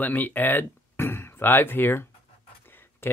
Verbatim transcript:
Let me add five here.